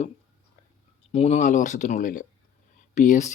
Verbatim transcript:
മൂന്ന് നാല് വർഷത്തിനുള്ളിൽ പി എസ്